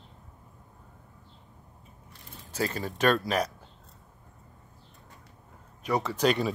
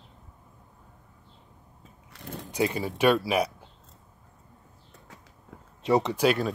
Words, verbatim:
Taking a dirt nap. Joker taking a